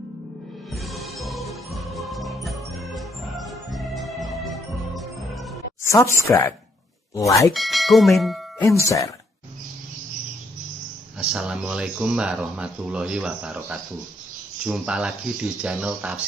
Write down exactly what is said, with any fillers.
Subscribe, like, comment, and share. Assalamualaikum warahmatullahi wabarakatuh. Jumpa lagi di channel Tafsir